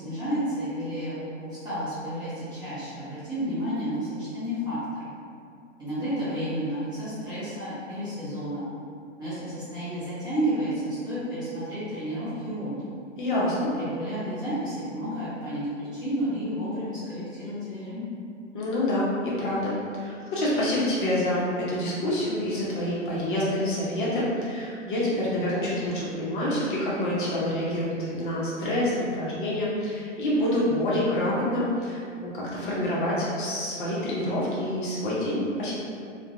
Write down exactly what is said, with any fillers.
снижается или усталость появляется чаще, обрати внимание на сочетание факторов. Иногда это временно, из-за стресса или сезона. Но если состояние затягивается, стоит пересмотреть тренировки и отдых. Ясно. Регулярные записи помогают понять причину и вовремя скорректировать режим. Ну да, и правда. Слушай, спасибо тебе за эту дискуссию и за твои полезные советы. Я теперь, наверное, чуть лучше понимаю все-таки, как мое тело реагирует на стресс, на упражнения, и буду более грамотно э, как-то формировать свои тренировки и свой день. Спасибо.